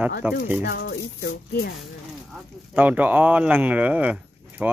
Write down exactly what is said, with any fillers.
tập thì tàu trọ lằng rồi